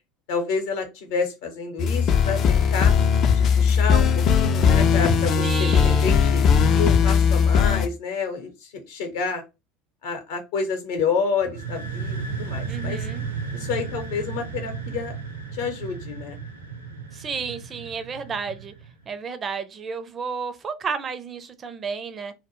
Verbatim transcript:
Talvez ela estivesse fazendo isso para tentar te puxar um pouquinho, né, para você de repente ir um passo a mais, né, e che chegar a a coisas melhores na vida e tudo mais. Mas Uhum. isso aí talvez uma terapia te ajude, né. Sim, sim, é verdade, é verdade. Eu vou focar mais nisso também, né.